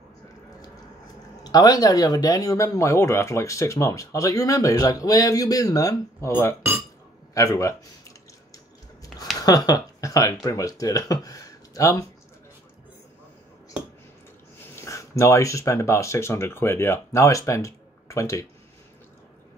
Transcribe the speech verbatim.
I went there the other day and he remembered my order after like six months. I was like, you remember? He's like, where have you been, man? I was like, everywhere. I pretty much did. um, no, I used to spend about six hundred quid, yeah. Now I spend twenty.